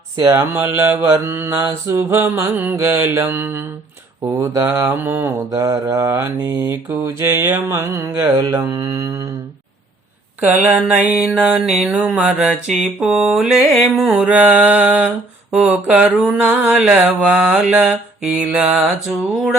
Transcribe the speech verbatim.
శ్యామలవర్ణ శుభమంగళం ఓ దామోదరా నీకు జయమంగళం. కలనైన నిన్ను మరచిపోలేమురా ఓ కరుణాల వాల ఇలా చూడ